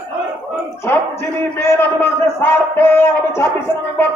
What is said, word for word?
সবজীবী main অধিবাসের স্বার্থে আমি ছাব্বিশে নভেম্বর